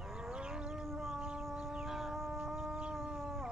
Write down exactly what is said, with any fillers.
(no speech)